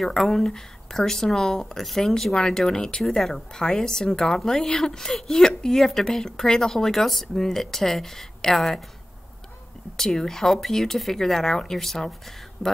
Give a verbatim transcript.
your own personal things you want to donate to that are pious and godly, you you have to pray the Holy Ghost to uh, to help you to figure that out yourself. But